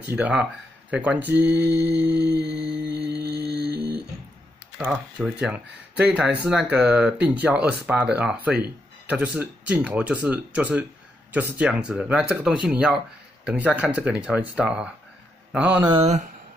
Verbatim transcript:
记得哈，再关机啊，就会这样。这一台是那个定焦二十八的啊，所以它就是镜头就是就是就是这样子的。那这个东西你要等一下看这个你才会知道啊。然后呢，